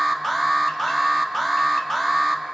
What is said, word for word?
(no speech)